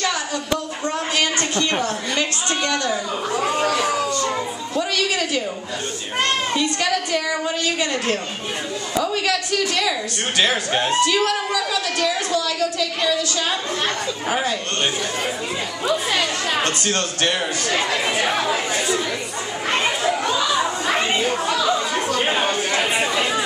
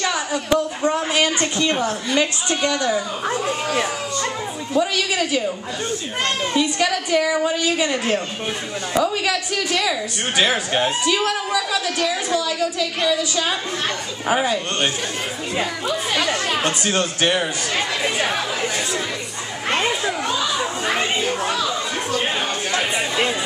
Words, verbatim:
Shot of both rum and tequila mixed together. What are you gonna do? He's got a dare. What are you gonna do? Oh, we got two dares. Two dares, guys. Do you want to work on the dares while I go take care of the shot? All right. Absolutely. Let's see those dares.